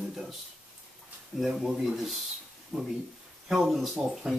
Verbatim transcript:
the dust. And then we'll be this will be held in this little plane